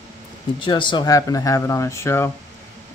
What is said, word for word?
He just so happened to have it on his show.